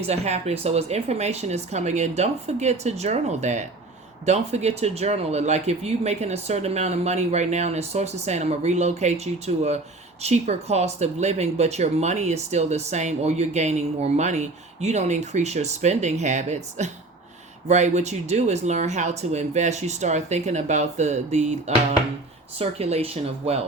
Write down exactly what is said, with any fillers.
are happening. So as information is coming in, don't forget to journal that. Don't forget to journal it. Like if you're making a certain amount of money right now and the source is saying, I'm going to relocate you to a cheaper cost of living, but your money is still the same or you're gaining more money, you don't increase your spending habits, right? What you do is learn how to invest. You start thinking about the, the um, circulation of wealth.